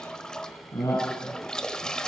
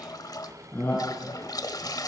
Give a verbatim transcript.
dua